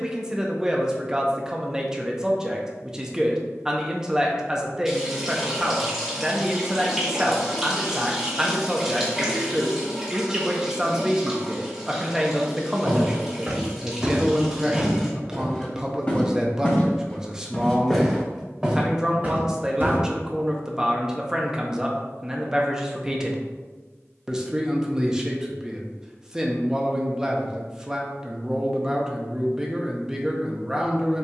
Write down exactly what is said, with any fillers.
We consider the will as regards the common nature of its object, which is good, and the intellect as a thing with special power. Then the intellect itself, and its act, and its object, which is true, each of which is some species of good, are contained under the common nature. The general impression upon the public was that Butteridge was a small man. Having drunk once, they lounge at the corner of the bar until a friend comes up, and then the beverage is repeated. There's three unfamiliar shapes of beard. Thin, wallowing bladder that flapped and rolled about and grew bigger and bigger and rounder and